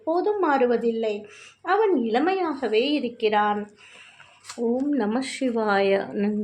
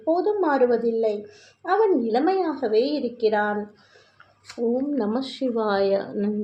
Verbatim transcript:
போதும் மாறுவதில்லை. அவன் இளமையாகவே இருக்கிறான். ஓம் நம சிவாய. நன்றி.